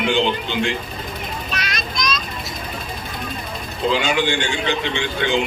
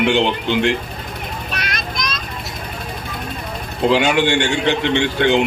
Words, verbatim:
వస్తుంది. ఒకనాడు నేను అగ్రికల్చర్ మినిస్టర్గా